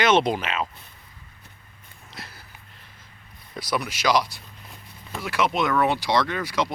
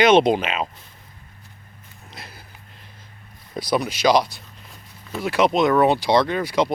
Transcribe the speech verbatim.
available now. There's some of the shots. There's a couple that were on target. There's a couple